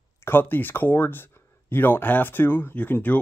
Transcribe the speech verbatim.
cut these cords. You don't have to. You can do it